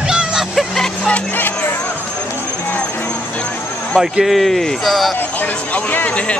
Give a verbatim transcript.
Mikey! So, uh, I want to put the hand